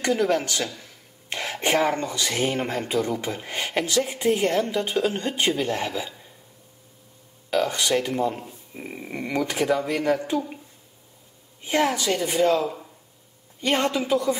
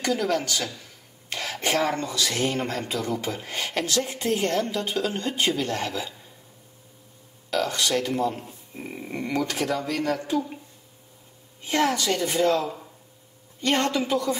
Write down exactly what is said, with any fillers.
kunnen wensen. Ga er nog eens heen om hem te roepen en zeg tegen hem dat we een hutje willen hebben. Ach, zei de man, moet ik er dan weer naartoe? Ja, zei de vrouw, je had hem toch gevraagd